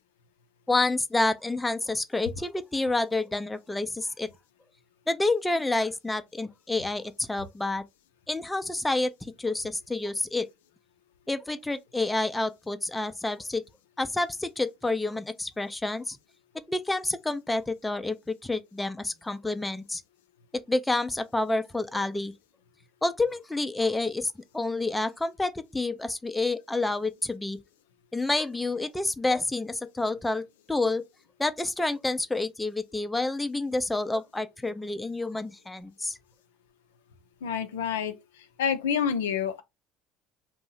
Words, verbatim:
ones that enhances creativity rather than replaces it. The danger lies not in A I itself, but in how society chooses to use it. If we treat A I outputs as substitute, a substitute for human expressions, it becomes a competitor. If we treat them as complements, it becomes a powerful ally. Ultimately, A I is only as competitive as we a- allow it to be. In my view, it is best seen as a total tool that strengthens creativity while leaving the soul of art firmly in human hands. Right, right. I agree on you.